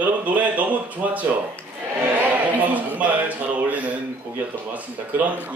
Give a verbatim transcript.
여러분 노래 너무 좋았죠? 네. 정말 잘 어울리는 곡이었던 것 같습니다. 그런